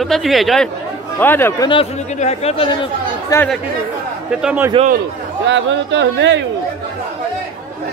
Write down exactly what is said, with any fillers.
Tá de jeito, olha. Olha, o canal subindo aqui do Recanto, fazendo sucesso aqui no Setor Manjolo, gravando o torneio.